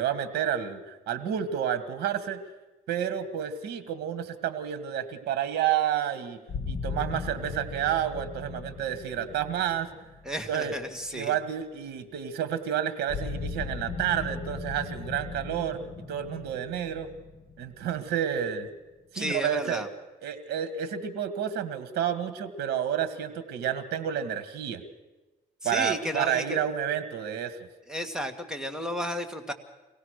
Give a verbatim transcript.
va a meter al, al bulto, a empujarse, pero pues sí, como uno se está moviendo de aquí para allá y, y tomas más cerveza que agua, entonces más bien te deshidratas más. Entonces, sí. y, y, y son festivales que a veces inician en la tarde, entonces hace un gran calor y todo el mundo de negro. Entonces, sí, sí no, es verdad. Ese, ese tipo de cosas me gustaba mucho, pero ahora siento que ya no tengo la energía para, sí, que para no, ir que, a un evento de esos. Exacto, que ya no lo vas a disfrutar